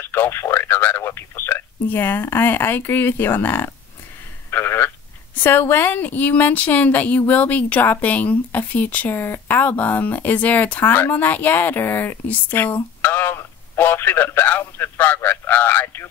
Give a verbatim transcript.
just go for it, no matter what people say. Yeah, I, I agree with you on that. Mm-hmm. So when you mentioned that you will be dropping a future album, is there a time right. on that yet, or you still? Um. Well, see, the, the album's in progress. Uh, I do